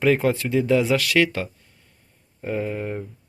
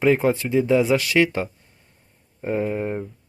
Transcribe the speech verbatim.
наприклад, сюди йде защита,